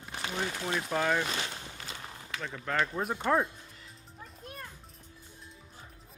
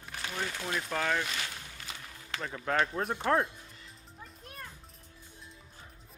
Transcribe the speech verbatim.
twenty twenty-five, like a bag. Where's a cart?